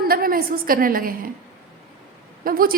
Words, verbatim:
अंदर में महसूस करने लगे हैं, मैं वो चीज़